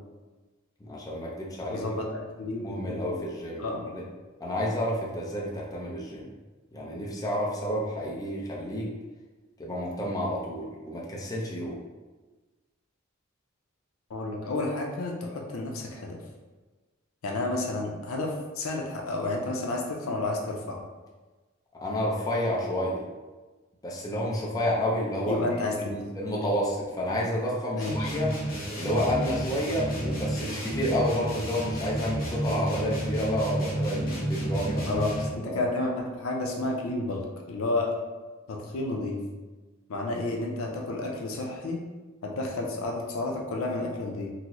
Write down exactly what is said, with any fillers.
عشان ما اكدبش عليك، تظبط اكل دي. مهمل قوي في الجيم اه. يعني. انا عايز اعرف انت ازاي بتهتم بالجيم، يعني نفسي اعرف سبب حقيقي يخليك تبقى مهتم على طول وما تكسلش يوم. اقول لك اول حاجه تحط لنفسك هدف. يعني انا مثلا هدف سهل تحققه، يعني انت مثلا عايز تتخن ولا عايز ترفع؟ انا رفيع شويه، بس اللي هو مش رفيع قوي، اللي هو يبقى انت عايز تنزل. المتوسط، فانا عايز اضخم شويه، اللي هو ادنى شويه بس مش كتير قوي برضه، اللي هو مش عايز اعمل قطع عضليه كبيره بقى ولا كده. خلاص انت كده هتعمل حاجه اسمها كلين بالك، اللي هو تضخيم نظيف. معناه ايه؟ ان انت هتاكل اكل صحي، هتدخل عدد سعراتك كلها من اكل نظيف.